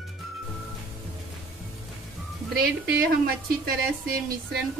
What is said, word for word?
bread पे हम अच्छी तरह से मिश्रण